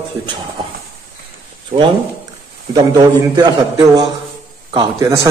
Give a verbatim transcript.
thì trả chuan đam do in te a hlat deuh a kang te na